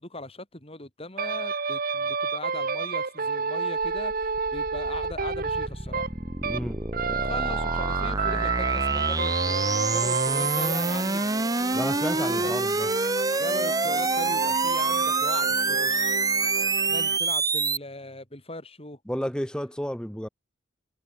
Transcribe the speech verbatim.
دوك على الشط بنقعد قدامها، بت- بتبقى قاعده على الميه في زي الميه كده، بيبقى قاعده قاعده فشيخه الصراحه. امم بتخلص ومش عارف ايه، وفي رحله تانيه اسمها جبل الطويلات. جبل الطويلات ده بقى يا معلم، ده انا سمعت عن الحوار ده. جبل الطويلات ده بيبقى فيه عندك وعد التروس، ناس بتلعب بال بالفاير شو. بقول لك ايه، شويه صور بيبقوا